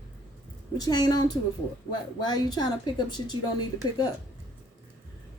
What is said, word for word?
What you hanging on to it for? Why, why are you trying to pick up shit you don't need to pick up?